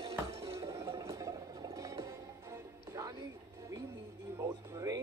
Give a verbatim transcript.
Johnny, we need the most